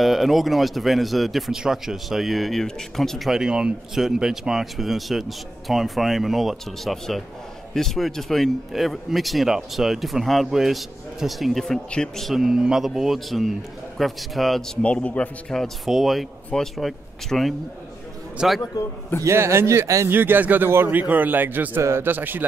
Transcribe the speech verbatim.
Uh, an organised event is a different structure, so you, you're concentrating on certain benchmarks within a certain time frame and all that sort of stuff. So this we've just been every, mixing it up, so different hardwares, testing different chips and motherboards and graphics cards, multiple graphics cards, four-way, five-stroke, extreme. So I, yeah, and you and you guys got the world record, like just uh, just actually like.